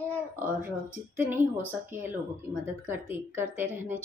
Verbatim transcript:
और जितनी हो सके लोगों की मदद करते करते रहने